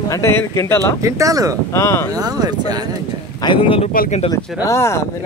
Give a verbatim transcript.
అంటే క్వింటాలా? క్వింటాలు ఐదు వందల రూపాయలు క్వింటాల్ ఇచ్చారా?